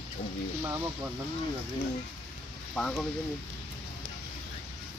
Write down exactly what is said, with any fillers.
ชมวิวมาเมื่อก่อนมันมีแบบนี้ปลาก็ไม่จะมี